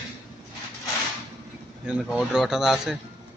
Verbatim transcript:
এখানে অর্ডার ওঠানো আছে।